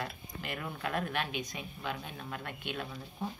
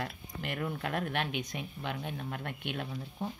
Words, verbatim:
Maroon colour இதான் design பாருங்கள். இந்த மாதிரி தான் கீழே வந்திருக்கும்.